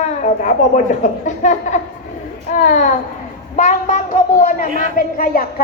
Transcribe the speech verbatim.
ถามปปชบางบางขบวนเนี่ยมาเป็นขยัก